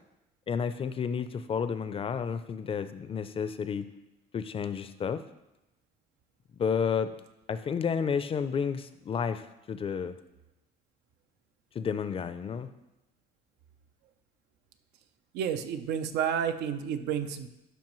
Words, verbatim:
And I think you need to follow the manga. I don't think there's necessity to change stuff, but I think the animation brings life to the to the manga. You know? Yes, it brings life. It, it brings